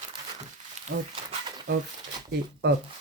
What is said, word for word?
Op, op et op.